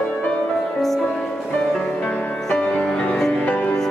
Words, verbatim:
(no speech)